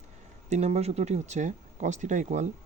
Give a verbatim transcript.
তিন নম্বর সূত্রটি হচ্ছে cos থিটা ইকুয়াল